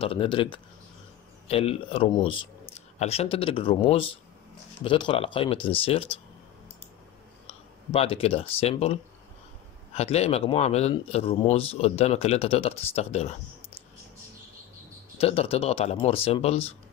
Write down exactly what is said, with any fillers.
ندرج الرموز. علشان تدرج الرموز بتدخل على قائمة insert، بعد كده symbol، هتلاقي مجموعة من الرموز قدامك اللي انت تقدر تستخدمها. تقدر تضغط على more symbols